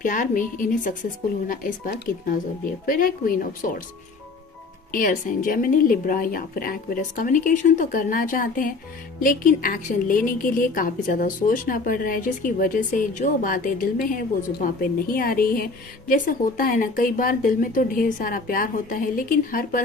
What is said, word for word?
प्यार में इन्हें सक्सेसफुल होना इस बार कितना जरूरी है। फिर है queen of swords, air sign Gemini, Libra या फिर एक्वेरियस। कम्युनिकेशन तो करना चाहते हैं लेकिन एक्शन लेने के लिए काफी ज्यादा सोचना पड़ रहा है, जिसकी वजह से जो बातें दिल में है वो जुबान पे नहीं आ रही है। जैसे होता है ना, कई बार दिल में तो ढेर सारा प्यार होता है लेकिन हर पल